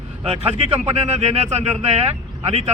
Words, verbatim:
खाजगी कंपन्यांना देण्याचा निर्णय आहे आणि